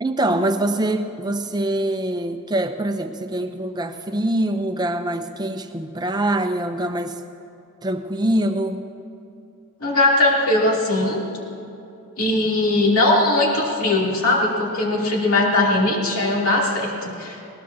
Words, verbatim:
Então, mas você, você quer, por exemplo, você quer ir para um lugar frio, um lugar mais quente com praia, um lugar mais tranquilo? Um lugar tranquilo assim. E não muito frio, sabe? Porque muito frio demais dá rinite, aí não dá certo.